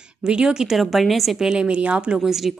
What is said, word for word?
video की तरफ बढ़ने से पहले मेरी आप लोगों से